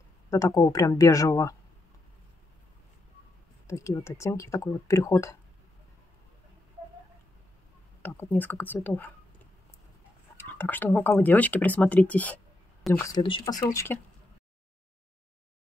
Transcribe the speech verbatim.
до такого прям бежевого. Такие вот оттенки, такой вот переход. Так вот несколько цветов. Так что у кого девочки, присмотритесь. Идем к следующей посылочке.